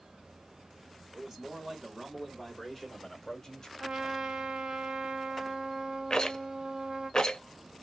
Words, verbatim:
It was more like the rumbling vibration of an approaching train.